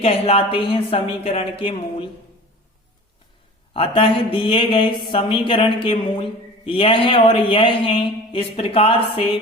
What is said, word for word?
कहलाते हैं समीकरण के मूल। अतः दिए गए समीकरण के मूल यह है और यह है। इस प्रकार से